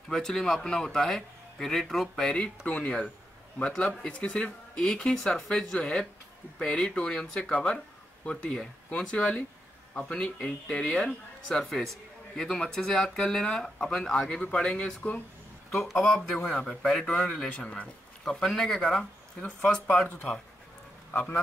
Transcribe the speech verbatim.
तो एक्चुअली में अपना होता है रेट्रोपेरिटोनियल, मतलब इसकी सिर्फ एक ही सरफेस जो है पेरिटोनियम से कवर होती है। कौन सी वाली? अपनी इंटीरियर सरफेस। ये तुम अच्छे से याद कर लेना, अपन आगे भी पढ़ेंगे इसको। तो अब आप देखो यहाँ पे पेरिटोनियल रिलेशन में, तो अपन ने क्या करा, ये तो फर्स्ट पार्ट जो था अपना